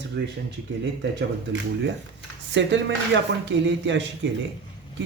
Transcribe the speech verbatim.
कन्सिडरेशनची केले त्याच्याबद्दल बोलूया. सेटलमेंट जी आपण केली ती अशी केली की